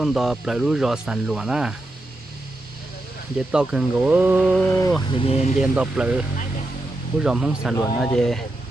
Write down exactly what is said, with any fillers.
con tàu phải lú rò sàn lúa na giờ tàu cần gỗ giờ nhìn giờ tàu phải lú rò không sàn lúa na giờ